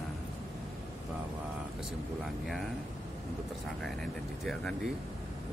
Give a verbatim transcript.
bahwa kesimpulannya untuk tersangka N N dan J J akan di